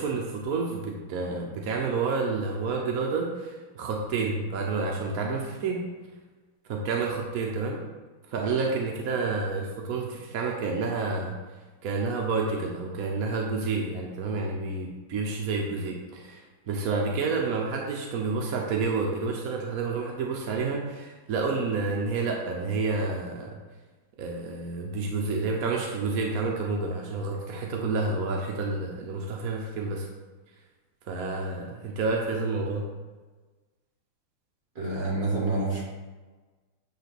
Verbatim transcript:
الفوتونز بت... بتعمل ورا ال... ورا الجدار ده خطين بعد ما عشان بتعمل مفتاحين، فبتعمل خطين تمام. فقال لك ان كده الفوتونز بتتعمل كانها كانها بارتيكل او كانها جزيء يعني تمام، يعني بي... بيمشي زي الجزيء. بس بعد كده لما محدش كان بيبص على التجربه التجربه اشتغلت لحد ما حد يبص عليها، لقوا ان ان هي لا ان هي آه مش جزيء، هي بتعملش كجزيء، بتعمل كموجة عشان غطت الحته كلها وعلى الحته اللي مفتوح فيها مفتاحين بس. فانت رايك في هذا الموضوع؟ لا مثلا معرفش.